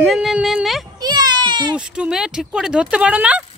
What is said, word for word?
নে নে নে নে দুষ্টু মেয়ে, ঠিক করে ধরতে পারো না?